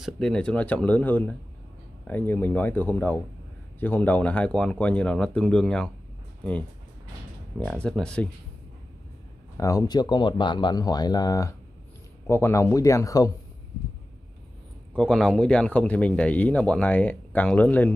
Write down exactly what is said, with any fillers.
sức lên này chúng nó chậm lớn hơn đấy. Đấy, như mình nói từ hôm đầu, chứ hôm đầu là hai con coi như là nó tương đương nhau. Nhìn, mẹ rất là xinh. À, hôm trước có một bạn bạn hỏi là có con nào mũi đen không, có con nào mũi đen không thì mình để ý là bọn này ấy, càng lớn lên